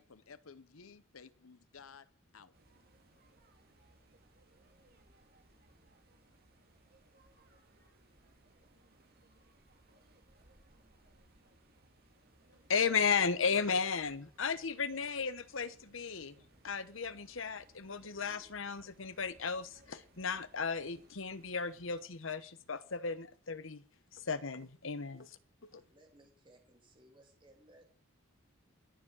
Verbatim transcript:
from F M G, Faith Moves God, out. Amen, amen. Auntie Renee in the place to be. Uh, do we have any chat? And we'll do last rounds if anybody else not. Uh, it can be our G O T hush. It's about seven thirty-seven. Amen.